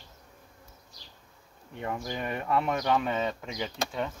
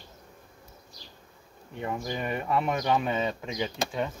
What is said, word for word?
Eu am, am rame pregătite.